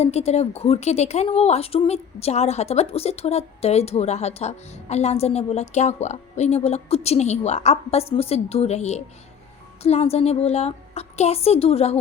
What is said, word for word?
की तरफ घूर के देखा है ना, वो वॉशरूम में जा रहा था बट उसे थोड़ा दर्द हो रहा था। एंड लांजन ने बोला क्या हुआ? वही ने बोला कुछ नहीं हुआ, आप बस मुझसे दूर रहिए। तो लांजन ने बोला अब कैसे दूर रहूँ?